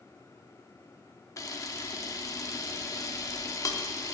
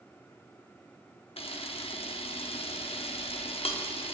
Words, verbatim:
(no speech)